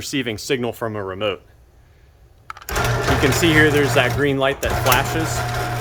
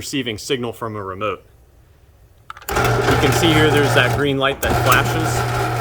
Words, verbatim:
receiving signal from a remote. You can see here there's that green light that flashes.